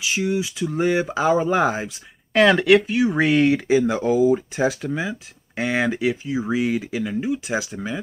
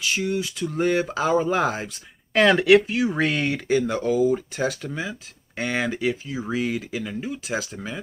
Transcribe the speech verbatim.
choose to live our lives. And if you read in the Old Testament and if you read in the New Testament,